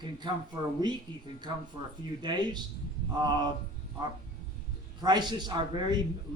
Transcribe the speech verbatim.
can come for a week, he can come for a few days. Uh, our prices are very